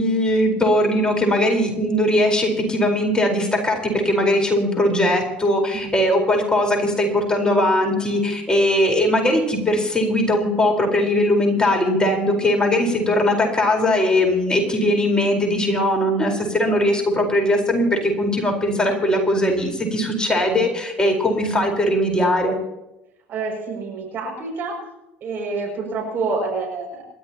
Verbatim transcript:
tornino, che magari non riesci effettivamente a distaccarti perché magari c'è un progetto eh, o qualcosa che stai portando avanti e, e magari ti perseguita un po' proprio a livello mentale, intendo, che magari sei tornata a casa e, e ti viene in mente, dici no, non, stasera non riesco proprio a rilassarmi perché continuo a pensare a quella cosa lì. Se ti succede, eh, come fai per rimediare? Allora sì, mi, mi capita e purtroppo... Eh...